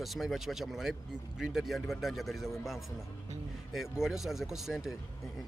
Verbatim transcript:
Simanyi lwaki bakyamuluma naye Green Dad yandibadde anjagaliza we mba nfuna. Gwe wali osanzeko ssente